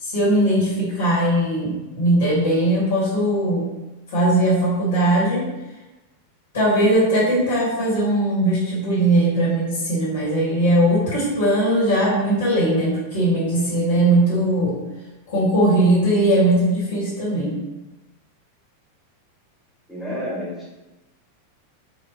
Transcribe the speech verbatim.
Se eu me identificar e me der bem, eu posso fazer a faculdade, talvez até tentar fazer um vestibulinho aí para medicina, mas aí é outros planos já muito além, né? Porque medicina é muito concorrido e é muito difícil também. Né?